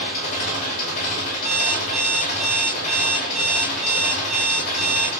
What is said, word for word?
(no speech)